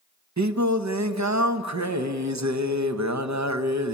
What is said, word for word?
People think I'm crazy, but I'm not really.